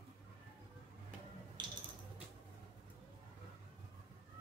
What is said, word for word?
(no speech)